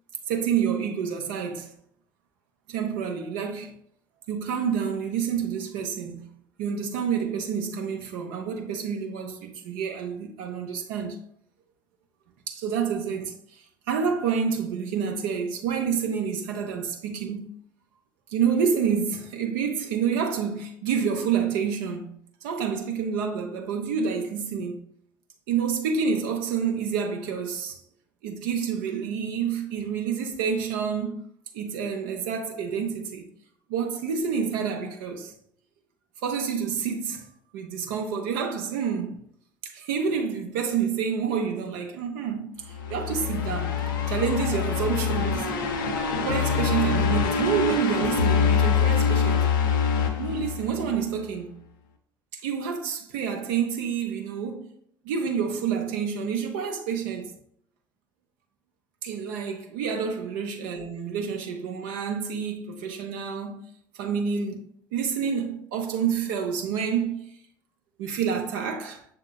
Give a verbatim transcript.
setting your egos aside temporarily. Like you calm down, you listen to this person, you understand where the person is coming from and what the person really wants you to hear and, and understand. So that is it. Another point to be looking at here is why listening is harder than speaking. You know, listening is a bit, you know, you have to give your full attention. Someone can be speaking blah blah blah, but you that is listening, you know, speaking is often easier because it gives you relief, it releases tension, it um, exacts identity. But listening is harder because forces you to sit with discomfort. You have to sit, hmm, even if the person is saying what you don't like, hmm you have to sit down, challenges your assumptions, quiet patient and humility. You know, when you're listening, you can quiet patient. No, listen, when someone is talking, you have to pay attentive, you know, giving your full attention. It requires patience. In like we adult relation, um, relationship, romantic, professional, family, listening often fails when we feel attacked,